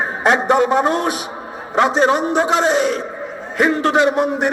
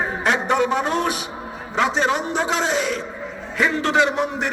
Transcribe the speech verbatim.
একদল মানুষ রাতের অন্ধকারে হিন্দুদের মন্দির